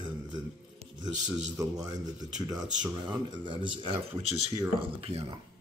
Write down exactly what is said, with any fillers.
And then this is the line that the two dots surround, and that is F, which is here on the piano.